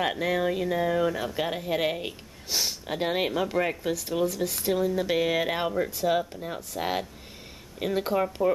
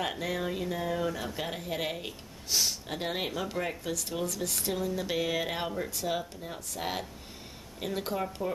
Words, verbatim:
right now, you know, and I've got a headache. I done ate my breakfast. Elizabeth's still in the bed. Albert's up and outside in the carport